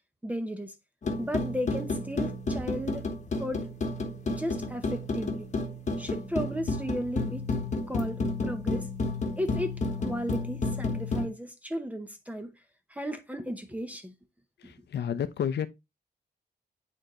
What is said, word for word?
dangerous, but they can steal childhood just effectively. Should progress really be called progress if it quality sacrifices children's time, health, and education? Yeah, that question